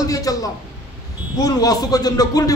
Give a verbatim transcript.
দিয়ে চললাম? কোন অসুখের জন্য কোন